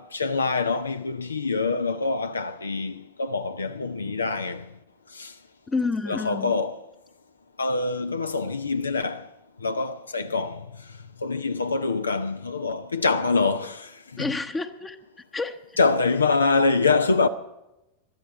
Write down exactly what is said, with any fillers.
เชียงรายเนาะมีพื้นที่เยอะแล้วก็อากาศดีก็เหมาะกับเรียนพวกนี้ได้แล้วเขาก็เออก็มาส่งที่ยิมนี่แหละแล้วก็ใส่กล่องคนที่ยิมเขาก็ดูกันเขาก็บอกไปจับมาเหรอ จับไหนมาอะไรอย่างเงี้ยคือแบบ